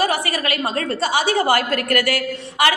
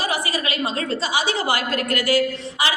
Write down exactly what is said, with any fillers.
ரசிகர்களை மகிழ்வுக்கு அதிக வாய்ப்பு இருக்கிறது.